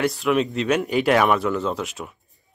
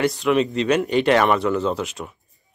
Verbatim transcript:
পারিশ্রমিক দিবেন, এইটাই আমার জন্য যথেষ্ট।